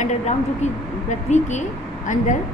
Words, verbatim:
underground जो कि पृथ्वी के अंदर